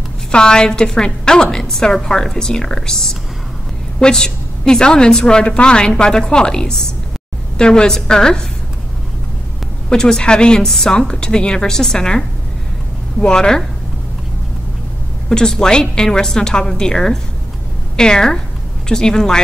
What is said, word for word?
five different elements that were part of his universe, which these elements were defined by their qualities. There was earth, which was heavy and sunk to the universe's center, water, which was light and rested on top of the earth, air, which was even lighter